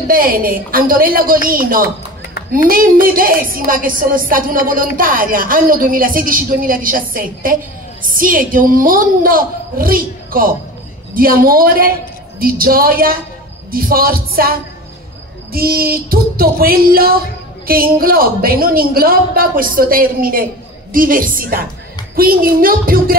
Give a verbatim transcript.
Bene, Antonella Golino, me medesima che sono stata una volontaria anno duemilasedici duemiladiciassette, siete un mondo ricco di amore, di gioia, di forza, di tutto quello che ingloba e non ingloba questo termine diversità. Quindi il mio più grande